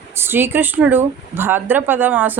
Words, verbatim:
శ్రీకృష్ణుడు భాద్రపద మాసం